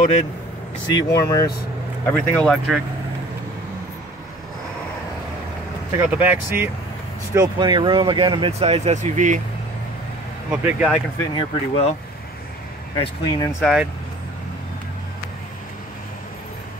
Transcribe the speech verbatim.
loaded, seat warmers, everything electric. Check out the back seat. Still plenty of room. Again, a mid-sized S U V. I'm a big guy, I can fit in here pretty well. Nice clean inside.